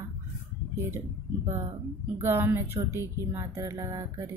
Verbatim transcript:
फिर ब ग में छोटी की मात्रा लगाकर